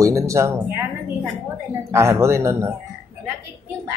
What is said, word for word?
Tây Ninh sao? Dạ nó đi thành phố Tây Ninh. À thành phố Tây Ninh hả? Dạ. Thì nó cái trước bả